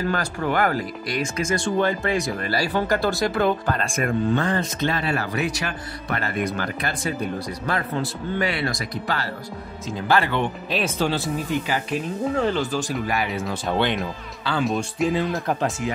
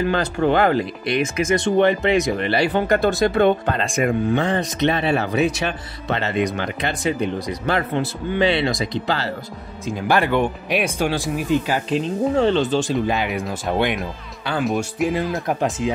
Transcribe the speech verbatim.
más probable es que se suba el precio del iPhone catorce Pro para hacer más clara la brecha para desmarcarse de los smartphones menos equipados. Sin embargo, esto no significa que ninguno de los dos celulares no sea bueno. Ambos tienen una capacidad